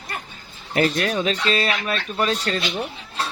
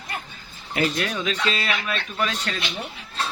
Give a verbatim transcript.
এই যে ওদেরকে আমরা একটু পরে ছেড়ে দেব।